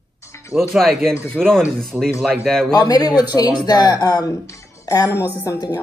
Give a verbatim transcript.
We'll try again because we don't want to just leave like that. We or maybe we'll change the um, animals to something else.